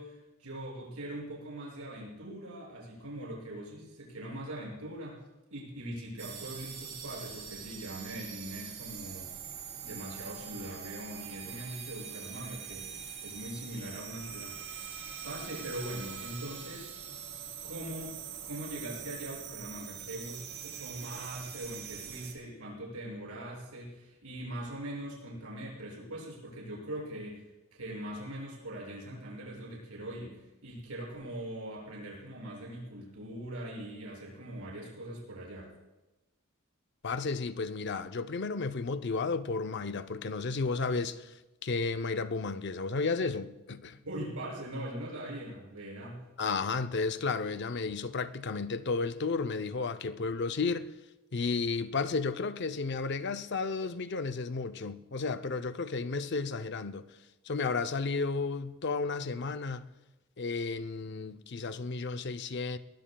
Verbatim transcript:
yo quiero un poco más de aventura, así como lo que vos hiciste, quiero más aventura, y, y visité a pueblitos padres, porque sí, ya Medellín es como demasiado ciudad, weón, y eso me ha dicho de Bucaramanga, que es muy similar a una ciudad. Parce, pero bueno, entonces, ¿cómo, cómo llegaste allá a Bucaramanga? ¿Qué tomaste o en qué fuiste? ¿Cuánto te demoraste? Y más o menos, contame presupuestos, porque yo creo que, que más o menos por allá en Santander es donde quiero ir. Y quiero como aprender como más de mi cultura y hacer como varias cosas por allá. Parce, sí, pues mira, yo primero me fui motivado por Mayra, porque no sé si vos sabes que Mayra es bumanguesa, ¿vos sabías eso? Uy, parce, no, yo no sabía, vea. Ajá, entonces claro, ella me hizo prácticamente todo el tour, me dijo a qué pueblos ir y parce, yo creo que si me habré gastado dos millones es mucho, o sea, pero yo creo que ahí me estoy exagerando, eso me habrá salido toda una semana en quizás un millón seiscientos.